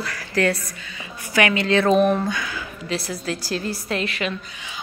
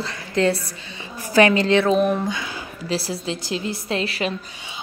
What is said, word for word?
This family room. This is the T V station.